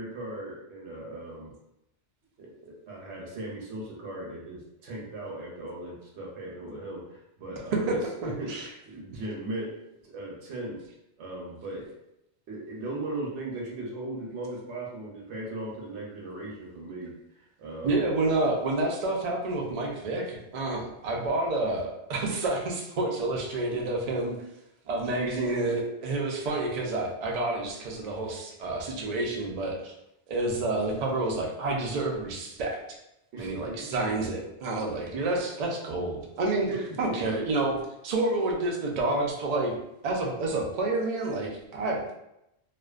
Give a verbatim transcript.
Card and uh, um, I had a Sammy Sosa card that just tanked out after all that stuff happened with him. But uh, Jim Met uh, ten. Um, but it, it, those one of those things that you just hold as long as possible and just pass it on to the next generation for me. Uh, yeah, when uh, when that stuff happened with Mike Vick, um, I bought a, a signed Sports Illustrated of him uh, magazine. It, it was funny because I, I got it just because of the whole uh, situation, but it was, uh, the cover was like, "I deserve respect," and he like signs it. And I was like, dude, that's that's gold. I mean, I don't care, you know, sort of with this the dogs, but like as a as a player, man, like I